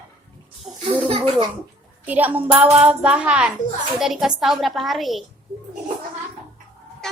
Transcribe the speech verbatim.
Burung-burung. Tidak membawa bahan. Sudah dikasih tahu berapa hari?